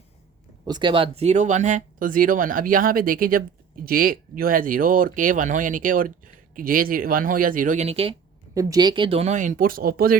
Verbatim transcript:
उसके बाद zero one है तो ज़ीरो वन। अब यहाँ पे देखिए जब जे जो है ज़ीरो और के वन हो यानी कि और जे वन हो या ज़ीरो यानी कि जब जे के दोनों इनपुट्स ऑपोजिट